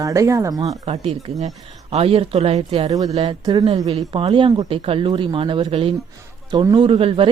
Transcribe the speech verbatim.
அடையாளமாக காட்டியிருக்குங்க. ஆயிரத்தி தொள்ளாயிரத்தி அறுபதுல திருநெல்வேலி பாளையங்கோட்டை கல்லூரி மாணவர்களின் தொண்ணூறுகள் வரை